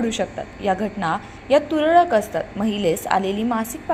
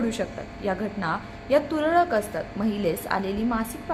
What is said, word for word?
घडू शकतात. या घटना या तुरळक असतात. महिलेस आलेली मासिक